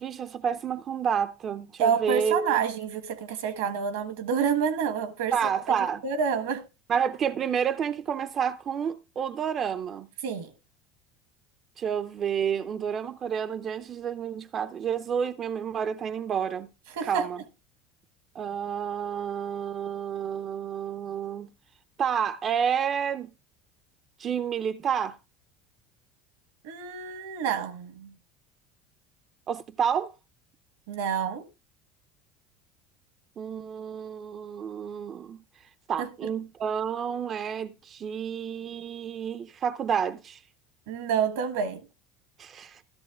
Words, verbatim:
Vixe, eu sou péssima com data. Deixa É eu um ver. personagem, viu, que você tem que acertar, não é o nome do dorama, não. É um Tá, personagem do tá. dorama. Mas é porque primeiro eu tenho que começar com o dorama. Sim. Deixa eu ver. Um dorama coreano de antes de dois mil e vinte e quatro. Jesus, minha memória tá indo embora. Calma. Ahn, Tá, é de militar? Hum, não. Hospital? Não. Hum, Tá, então é de faculdade. Não também.